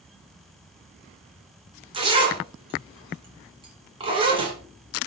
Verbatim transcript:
(no speech)